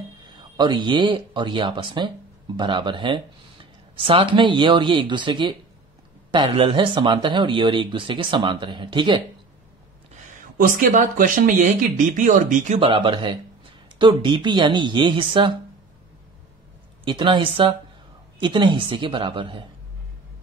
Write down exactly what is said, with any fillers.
और ये और ये आपस में बराबर है। साथ में ये और ये एक दूसरे के पैरेलल है, समांतर है, और ये और ये एक दूसरे के समांतर है। ठीक है, उसके बाद क्वेश्चन में यह है कि डीपी और बीक्यू बराबर है। तो डीपी यानी ये हिस्सा, इतना हिस्सा इतने हिस्से के बराबर है।